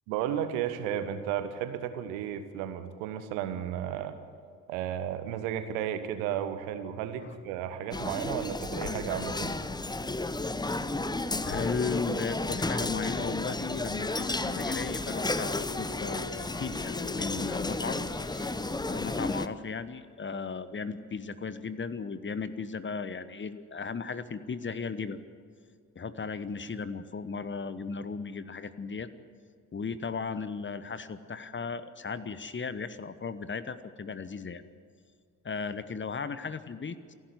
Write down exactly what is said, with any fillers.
بقول لك إيه يا شهاب، انت بتحب تاكل ايه في- لما بتكون مثلا آه، آه، مزاجك رايق كده وحلو؟ هل ليك في حاجات معينة ولا تاكل اي حاجة عامة؟ مم، باكل حاجة معينة والله لما مزاجي رايق باكل بيتزا من مطعم مطعم أعرفه يعني آه بيعمل بيتزا كويس جدا، وبيعمل بيتزا بقى يعني إيه أهم حاجة في البيتزا هي الجبن. يحط عليها جبنة شيدر من فوق، مرة جبنة رومي، جبنة حاجات من ديت. وطبعا ال- الحشو بتاعها ساعات بيحشيها بيحشي الأطراف بتاعتها فبتبقى لذيذة يعني. آه لكن لو هعمل حاجة في البيت